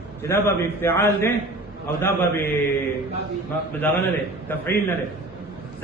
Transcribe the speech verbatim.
چې دا به افتعال دی او دا به دغه نه دی، تفعیل نه دی.